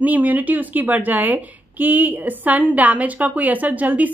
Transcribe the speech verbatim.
इतनी इम्यूनिटी उसकी बढ़ जाए कि सन डैमेज का कोई असर जल्दी